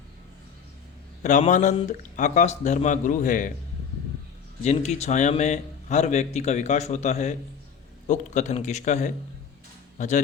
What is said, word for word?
रामानंद आकाश धर्मा गुरु है जिनकी छाया में हर व्यक्ति का विकास होता है। उक्त कथन किसका है?